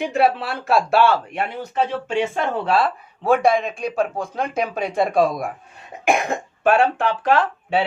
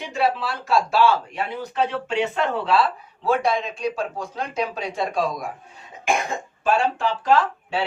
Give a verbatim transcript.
द्रव्यमान का दाब यानी उसका जो प्रेशर होगा वो डायरेक्टली प्रोपोर्शनल टेम्परेचर का होगा। परम ताप का